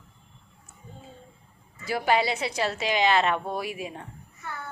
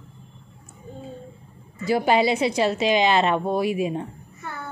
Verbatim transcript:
जो पहले से चलते हुए आ रहा वो ही देना।